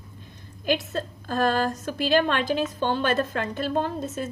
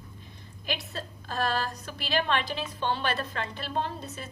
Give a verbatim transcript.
Its uh, superior margin is formed by the frontal bone. This is